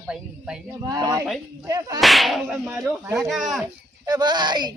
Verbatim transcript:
ભાઈ ભાઈ ભાઈ એ ભાઈ મારો કાકા એ ભાઈ